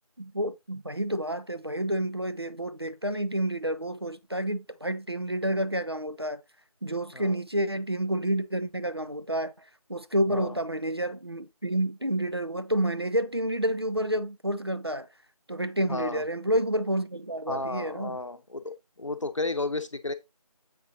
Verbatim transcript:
वो वही तो बात है, वही तो एम्प्लॉयी दे वो देखता नहीं टीम लीडर, वो सोचता है कि ट भाई टीम लीडर का क्या काम होता है? जो उसके हाँ। नीचे है टीम को लीड करने का काम होता है, उसके ऊपर होता हाँ। है मैनेजर उम, टीम टीम लीडर हुआ, तो मैनेजर टीम लीडर के ऊपर जब फ़ोर्स करता है, तो फिर टीम लीडर हाँ। एम्प्लॉयी के ऊपर फ़ोर्स करता है, बात ये हाँ, है ना? हाँ, वो तो वो तो करेगा ऑब्वियसली करे